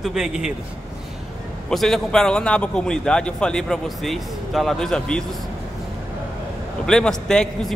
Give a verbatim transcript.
Muito bem, guerreiros. Vocês acompanharam lá na aba comunidade, eu falei pra vocês, tá lá dois avisos. Problemas técnicos e